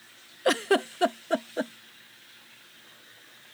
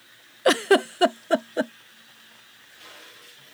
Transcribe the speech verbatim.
(no speech)